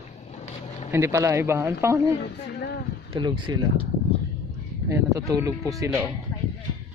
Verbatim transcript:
Hindi pala iba. Ano pa nga? Tulog sila. Ayan, natutulog po sila oh.